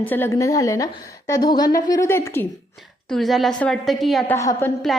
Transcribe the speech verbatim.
त्यांचं लग्न झालं ना, त्या दोघांना फिरू देत की. तुळजाला असं वाटतं की आता हा पण प्लॅन